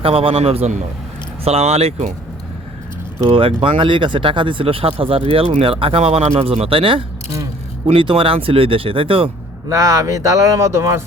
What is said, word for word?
কাবাব বানানোর জন্য। সালাম আলাইকুম। তো এক বাঙালির কাছে টাকা দিছিল সাত হাজার রিয়াল উনি আকামা বানানোর জন্য, তাই না? উনি তোমার আনছিল এই দেশে, তাই তো? না, আমি দালালের মাধ্যমে